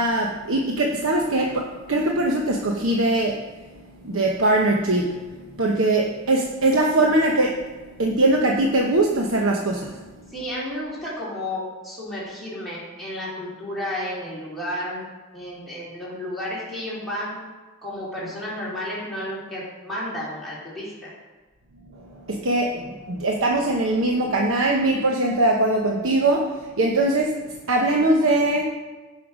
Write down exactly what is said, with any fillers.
Uh, y, y que, ¿sabes qué? Creo que por eso te escogí de, de Partner Tree, porque es, es la forma en la que entiendo que a ti te gusta hacer las cosas. Sí, a mí me gusta como sumergirme en la cultura, en el lugar, en, en los lugares que ellos van como personas normales, no los que mandan al turista. Es que estamos en el mismo canal, mil por ciento de acuerdo contigo, y entonces hablemos de